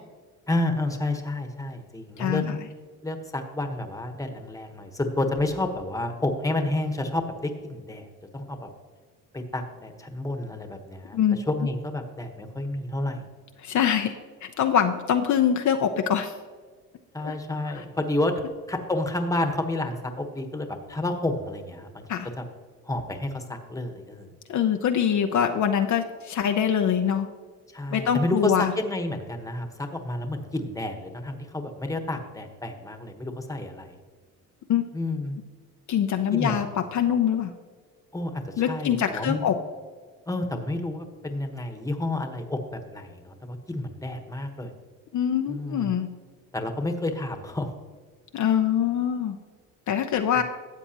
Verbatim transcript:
อา ๆ ใช่ ๆ ๆ จริง ใชต้องเลือก ่ เลือกสักวันแบบว่าแดดแรง ๆ หน่อย ส่วนตัวจะไม่ชอบแบบว่าอบให้มันแห้ง จะชอบแบบได้กลิ่นแดด จะต้องเอาแบบไปตากแดดชั้นบน อะไรแบบเนี้ย อืแต่ช่วงนี้ม ก็แบบแดดไม่ค่อยมีเท่าไร ใช่ ต้องหวัง ต้องพึ่งเครื่องอบไปก่อน ใช่ ๆ พอดีว่า ข ตรงข้างบ้านเขามีร้านซักอบรีด ก็เลยแบบถ้าผ้าห่ม อะไรอย่างเงี้ย บางคทีก็จะ่ะ หอบไปให้เขาซักเลย เออ เออ ก็ดี ก็วันนั้นก็ใช้ได้เลยเนาะ ใช่ ไม่ต้แอต่ไม่รกลูั้เขาว ซักยังไงเหมือนกันนะครับ ซักออกมาแล้วเหมือนกลิ่นแดดเลย ทั้ง ๆ ที่เขาแบบไม่ได้ตากแดด แปลกมากเลย ไม่รู้เขาใส่อะไร อืม อืม กลิ่นจากน้กลิ่นำยเหมาือน ปรับผ้านุ่มหรือเปล่า? โอ้ อาจจะหรใืชอ่ แตกลิ่นจาก่วเค่ารื่องอบ เออ แต่ไม่รู้ว่าเป็นยังไง ยี่ห้ออะไร อบแบบไหนเนาะ แต่ว่ากลิ่นเหมือนแดดมากเลย อือืม ม แต่เราก็ไม่เคยถาม เขา อ๋อ แต่ถ้าเกิดว่า